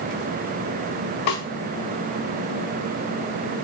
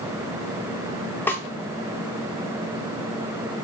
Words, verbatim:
(no speech)